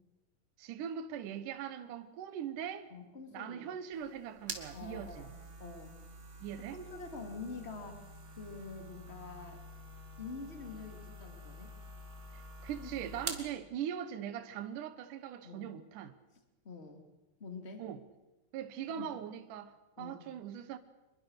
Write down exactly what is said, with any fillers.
지금부터 얘기하는 건 꿈인데 어, 꿈속에 나는 현실로 생각한 거야. 어, 이어진. 어. 이해돼? 꿈속에서 언니가 그 뭔가 인지 능력이 있었다는 거네. 그치. 나는 그냥 이어진 내가 잠들었다 생각을 전혀 어. 못한. 어. 뭔데? 어. 왜 비가 막 오니까 아 좀 으스스